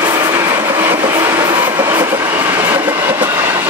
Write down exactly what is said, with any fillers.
(no speech)